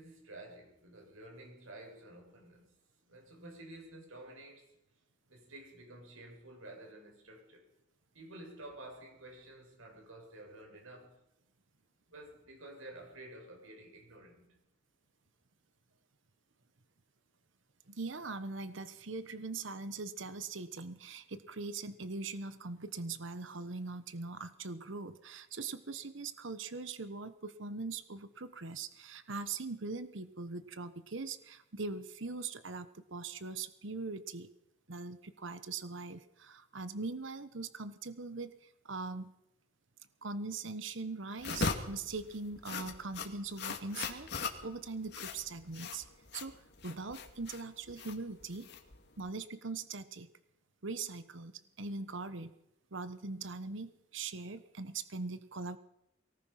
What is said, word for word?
is tragic because learning thrives on openness. When super seriousness dominates, mistakes become shameful rather than instructive. People stop asking questions not because they have learned enough, but because they are afraid of appearing ignorant. Yeah, I mean, like that fear driven silence is devastating. It creates an illusion of competence while hollowing out, you know, actual growth. So, super serious cultures reward performance over progress. I have seen brilliant people withdraw because they refuse to adopt the posture of superiority that is required to survive. And meanwhile, those comfortable with um, condescension rise, mistaking uh, confidence over insight, over time the group stagnates. So, without intellectual humility, knowledge becomes static, recycled, and even guarded rather than dynamic, shared, and expanded collaboration.